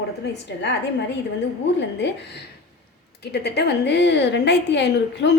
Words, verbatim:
போகிறதுக்கும் இஷ்டம் இல்லை. அதே மாதிரி இது வந்து ஊர்லேருந்து கிட்டத்தட்ட வந்து ரெண்டாயிரத்தி ஐநூறு கிலோமீட்டர்